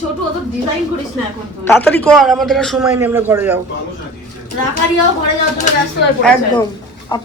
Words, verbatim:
ছোট অত ডিজাইন করিস না এখন তুই তাড়াতাড়ি কর আমাদের আর সময় নেই আমরা ঘরে যাও রাখারিয়াও ঘরে যাওয়ার জন্য ব্যস্ত হয়ে পড়েছে একদম